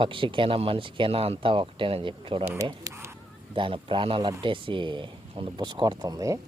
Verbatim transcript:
పక్షికైనా మనిషికైనా అంతా ఒకటేనని చెప్పి చూడండి, దాని ప్రాణాలు అడ్డేసి ముందు బుస కొడుతుంది.